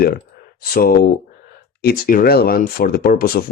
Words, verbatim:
there. So it's irrelevant for the purpose of